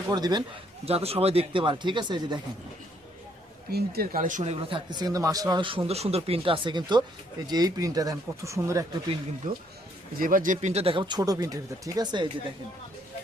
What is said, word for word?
করে দিবেন যাতে সবাই দেখতে পারে, ঠিক আছে। এই যে দেখেন প্রিন্টের কালেকশন এগুলো থাকতেছে কিন্তু মাশাআল্লাহ অনেক সুন্দর সুন্দর প্রিন্ট আছে কিন্তু। এই যে এই প্রিন্টটা দেখেন কত সুন্দর একটা প্রিন্ট কিন্তু। যে এবার যে প্রিন্টটা দেখাবো ছোট প্রিন্টের ভিতর, ঠিক আছে। এই যে দেখেন